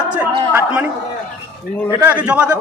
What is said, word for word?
cut money এটা আগে জমা